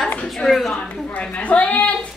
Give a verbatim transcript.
That's the truth. Plant.